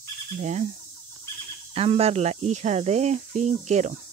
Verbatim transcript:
Vean. Ámbar, la hija de Finquero.